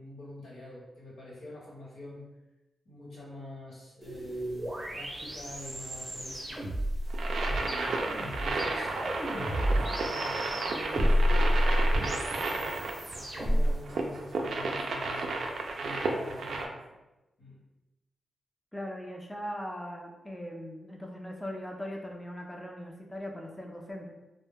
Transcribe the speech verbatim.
un voluntariado, que me parecía una formación mucha más eh, práctica y más holística. Claro, y allá eh, entonces no es obligatorio terminar una carrera universitaria para ser docente.